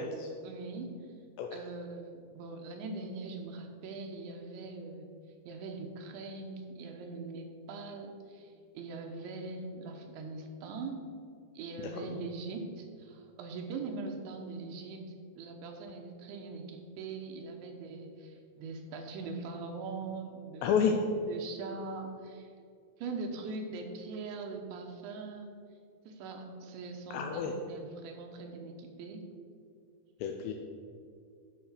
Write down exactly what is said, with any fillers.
Oui. Ok. Euh, bon, l'année dernière, je me rappelle, il y avait, euh, il y avait l'Ukraine, il y avait le Népal, il y avait l'Afghanistan, et il y avait D'accord. l'Égypte. Euh, j'ai bien aimé le stand de l'Égypte. La personne était très bien équipée. Il avait des, des statues de pharaons, Ah de, oui. de chats, plein de trucs, des pierres, de parfums. C'est ça. C'est, son Ah stand ouais. était vraiment très bien équipé. Ok, ok.